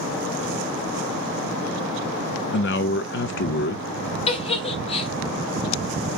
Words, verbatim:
An hour afterward.